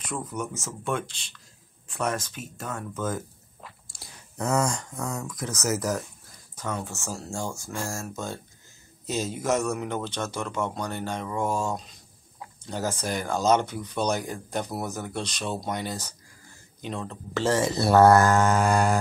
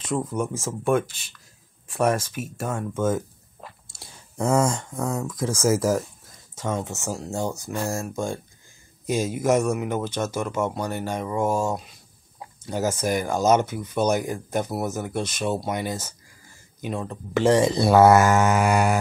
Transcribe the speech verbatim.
Truth, love me some Butch slash Pete Dunne, but uh, I could have saved that time for something else, man. But yeah, you guys let me know what y'all thought about Monday Night Raw. Like I said, a lot of people feel like it definitely wasn't a good show, minus, you know, the bloodline.